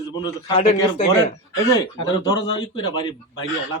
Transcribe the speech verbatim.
মনে হচ্ছে খাটে নিচ থেকে এই যে দরজা ই কইরা বাইরে বাইরে